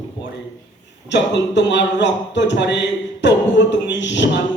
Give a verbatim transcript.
পরে যখন তোমার রক্ত ঝরে তবুও তুমি শান্ত।